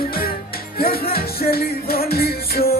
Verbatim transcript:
Δεν θα σε λιβανίσω.